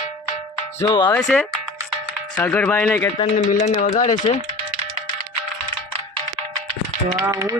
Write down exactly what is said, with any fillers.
જો આવે છે સાગરભાઈ ને કેતન ને મિલન ને વગાડે છે. તો આ હું